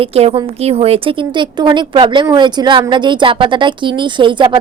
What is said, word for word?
কিরকম কি হয়েছে, কিন্তু একটুখানি প্রবলেম হয়েছিল। আমরা যেই চা পাতাটা কিনি সেই চা পাতা